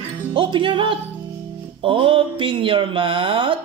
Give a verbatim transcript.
Open your mouth. Open your mouth.